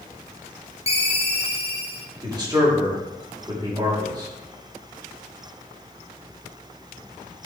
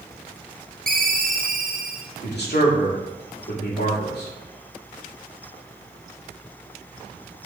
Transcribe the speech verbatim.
To disturb her would be marvelous.